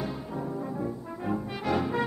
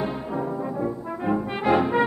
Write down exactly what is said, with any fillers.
(no speech)